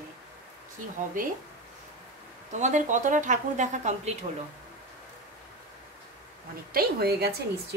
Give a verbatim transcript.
কি হবে? তোমাদের কতটা ঠাকুর দেখা কমপ্লিট হলো? অনেকটাই হয়ে গেছে নিশ্চয়ই।